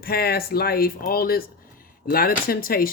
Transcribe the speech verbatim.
past life, all this, a lot of temptation.